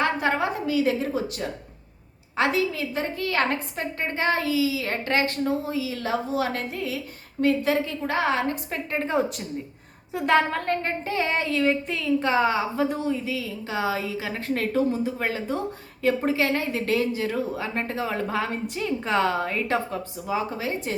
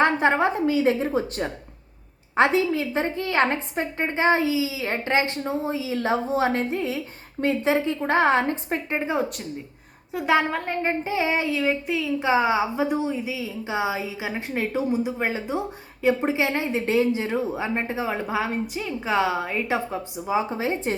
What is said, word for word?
దాని తర్వాత మీ దగ్గరికి వచ్చారు. అది మీ ఇద్దరికి అన్ఎక్స్పెక్టెడ్గా ఈ అట్రాక్షను, ఈ లవ్ అనేది మీ ఇద్దరికి కూడా అన్ఎక్స్పెక్టెడ్గా వచ్చింది. సో దానివల్ల ఏంటంటే ఈ వ్యక్తి ఇంకా అవ్వదు, ఇది ఇంకా ఈ కనెక్షన్ ఎటు ముందుకు వెళ్ళదు, ఎప్పటికైనా ఇది డేంజరు అన్నట్టుగా వాళ్ళు భావించి ఇంకా eight of cups walk away చేసి